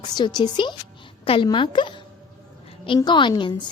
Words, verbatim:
Next వచ్చేసి కల్మాక్ ఇంకా onions.